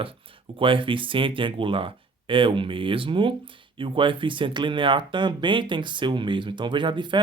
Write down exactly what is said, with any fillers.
o coeficiente angular é o mesmo e o coeficiente linear também tem que ser o mesmo. Então, veja a diferença.